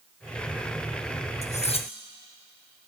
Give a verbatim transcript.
(no speech)